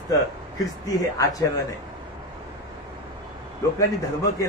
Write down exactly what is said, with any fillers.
ख्रिस्ती हे आचरण आहे. लोकांनी धर्म केला.